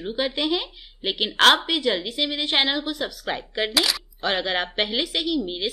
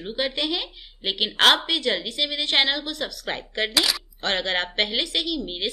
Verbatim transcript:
शुरू करते हैं, लेकिन आप भी जल्दी से मेरे चैनल को सब्सक्राइब कर दें और अगर आप पहले से ही मेरे